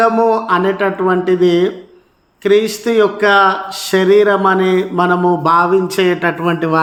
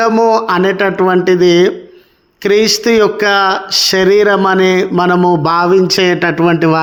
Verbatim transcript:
సంఘము అనేటటువంటిది క్రీస్తు యొక్క శరీరం అని మనము భావించేటటువంటి